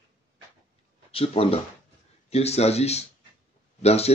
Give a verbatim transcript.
Cependant, qu'il s'agisse d'anciens